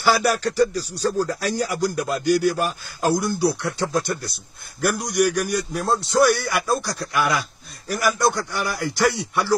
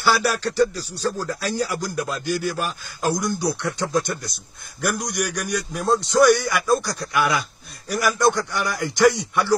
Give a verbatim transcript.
ta dakatar da su saboda an yi abin da ba daidai ba a wurin dokar tabbatar da su. Ganduje ya gani mai so yayi a ɗaukaka ƙara, in an ɗaukaka ƙara ai ta yi har